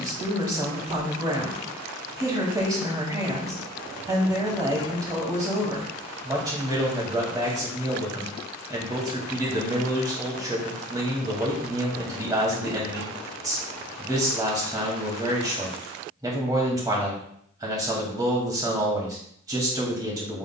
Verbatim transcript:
threw herself upon the ground, hid her face in her hands, and there lay until it was over. Much and Riddle had brought bags of meal with them, and both repeated the miller's old trick of flinging the white meal into the eyes of the enemy. This last time were very short, never more than twilight, and I saw the glow of the sun always, just over the edge of the world.